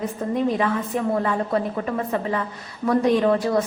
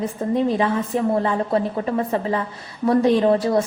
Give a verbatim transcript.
ఇస్తుంది. మీ రహస్య మూలాలు కొన్ని కుటుంబ సభ్యుల ముందు ఈరోజు